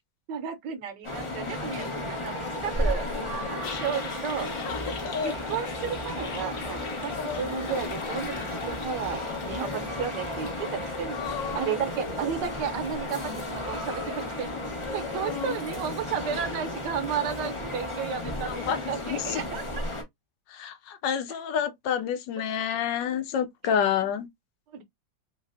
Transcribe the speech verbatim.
長くなりますが、でもね、あの、多分、年老いると、結婚する前は、まあ、昔の同じは離婚してから日本語にしようねって言ってたりしてるの。あれだけ、あれだけあんなに頑張って日本語喋ってくれて、結婚したら日本語喋らないし、頑張らないし、勉強やめたのばっかり。あ、そうだったんですね。そっか。